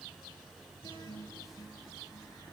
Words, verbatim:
(no speech)